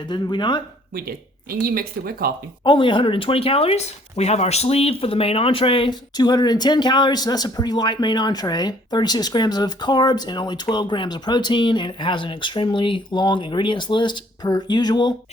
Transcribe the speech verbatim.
Didn't we not? We did. And you mixed it with coffee. Only one hundred twenty calories. We have our sleeve for the main entree. two hundred ten calories, so that's a pretty light main entree. thirty-six grams of carbs and only twelve grams of protein. And it has an extremely long ingredients list per usual.